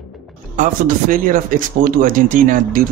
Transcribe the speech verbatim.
After the failure of Expo to Argentina due to